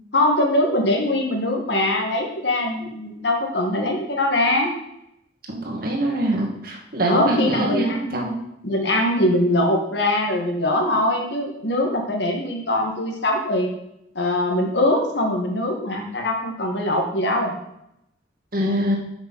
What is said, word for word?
Không, cơm nước mình để nguyên mình nướng mà, lấy ra đâu có cần phải lấy cái đó ra. Còn lấy nó ra hả? Để nó khi nào mình ăn không? Mình ăn thì mình lột ra rồi mình gỡ thôi, chứ nướng là phải để nguyên con tươi sống thì uh, mình ướp xong rồi mình nướng mà, ta đâu không cần phải lột gì đâu. À.